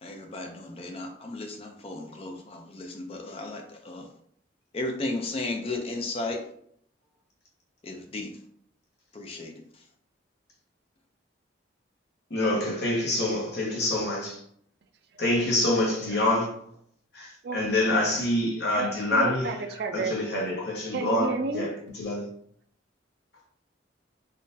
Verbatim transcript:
Everybody doing day now. I'm listening. I'm folding clothes while I was listening, but uh, I like the uh, everything I'm saying. Good insight. It was deep. Appreciate it. No, okay. Thank you so much. Thank you so much. Thank you so much, Dion. And then I see uh, Dilani actually had a question. Go on. Yeah, Dilani.